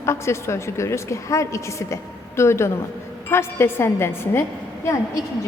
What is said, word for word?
aksesuarı görüyoruz ki her ikisi de duodenum'un pars descendensini yani ikinci